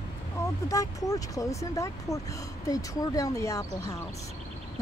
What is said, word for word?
Oh, the back porch closed in. Back porch. They tore down the Apple House.